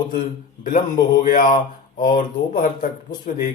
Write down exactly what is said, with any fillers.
बहुत विलम्ब हो गया और दोपहर तक पुष्प देख